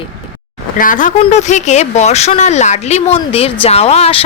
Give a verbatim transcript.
রাধাকুণ্ড থেকে বর্ষণার লাডলি মন্দির যাওয়া আসা